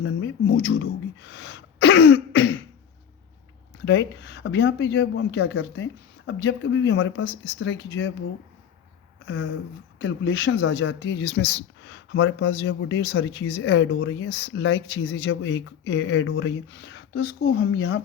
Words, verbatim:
में मौजूद होगी। Right right? अब यहाँ पे जो है वो हम क्या करते हैं, अब जब कभी भी हमारे पास इस तरह की जो है वो कैलकुलेशंस आ जाती है जिसमें हमारे पास जो है वो ढेर सारी चीज़ें ऐड हो रही हैं, लाइक चीज़ें जब एक ऐड हो रही है, तो इसको हम यहाँ